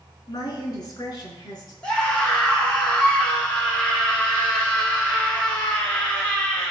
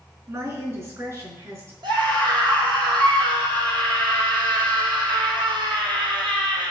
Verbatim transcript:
My indiscretion has